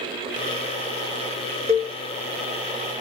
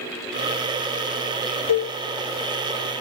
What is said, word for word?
(no speech)